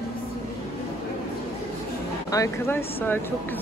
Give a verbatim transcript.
Arkadaşlar çok güzel.